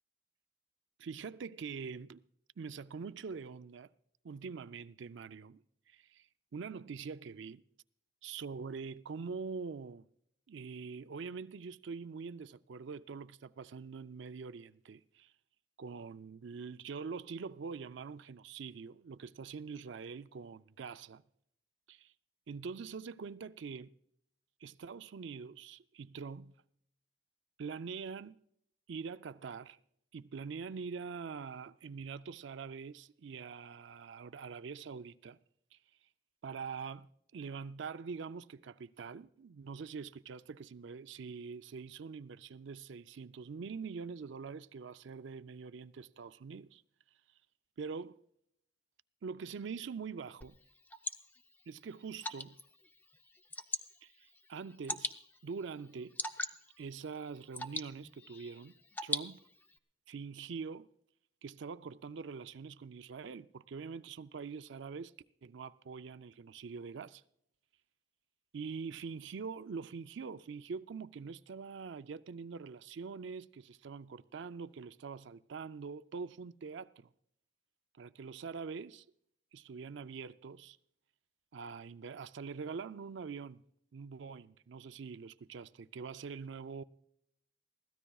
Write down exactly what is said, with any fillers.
Fíjate que me sacó mucho de onda últimamente, Mario, una noticia que vi sobre cómo, eh, obviamente yo estoy muy en desacuerdo de todo lo que está pasando en Medio Oriente, con, yo lo sí lo puedo llamar un genocidio, lo que está haciendo Israel con Gaza. Entonces, haz de cuenta que Estados Unidos y Trump planean ir a Qatar y planean ir a Emiratos Árabes y a Arabia Saudita para levantar, digamos que capital. No sé si escuchaste que se, inve- si se hizo una inversión de seiscientos mil millones de dólares que va a ser de Medio Oriente a Estados Unidos. Pero lo que se me hizo muy bajo es que justo antes, durante esas reuniones que tuvieron, Trump fingió que estaba cortando relaciones con Israel, porque obviamente son países árabes que no apoyan el genocidio de Gaza. Y fingió, lo fingió, fingió como que no estaba ya teniendo relaciones, que se estaban cortando, que lo estaba saltando, todo fue un teatro, para que los árabes estuvieran abiertos a inver- hasta le regalaron un avión, un Boeing, no sé si lo escuchaste, que va a ser el nuevo.